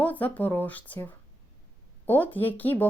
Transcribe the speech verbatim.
запорожців. От які